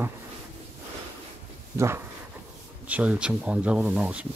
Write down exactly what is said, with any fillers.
자, 지하일 층 광장으로 나왔습니다.